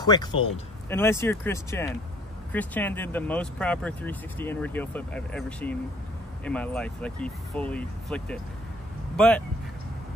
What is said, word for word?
quick fold. Unless you're Chris Chan. Chris Chan did the most proper three sixty inward heel flip I've ever seen in my life. Like, he fully flicked it. But